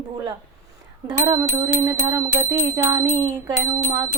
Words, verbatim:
भूला। धर्म धुरिन धर्म गति जानी, कहूँ मातु